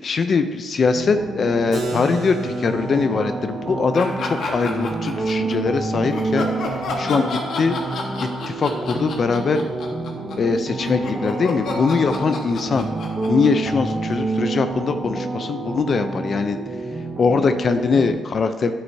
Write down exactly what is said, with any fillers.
Şimdi siyaset e, tarih diyor tekerrürden ibarettir. Bu adam çok ayrılıkçı düşüncelere sahipken şu an gitti, ittifak kurdu, beraber e, seçime girdiler değil mi? Bunu yapan insan niye şu an çözüm süreci hakkında konuşmasın? Bunu da yapar. Yani orada kendini karakter